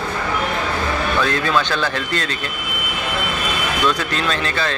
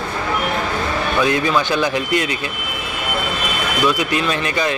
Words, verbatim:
और ये भी माशाल्लाह हेल्थी है, देखिए दो से तीन महीने का है।